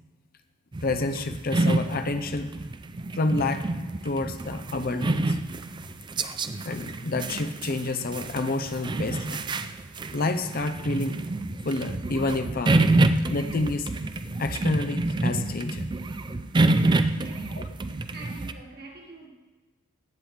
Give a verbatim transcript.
Presence shifts our attention from lack towards the abundance, That's awesome. and that shift changes our emotional baseline. Life start feeling fuller, even if uh, nothing is externally has changed.